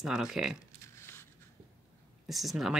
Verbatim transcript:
Not okay. This is not my